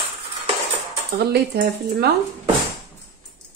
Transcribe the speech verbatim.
غليتها في الماء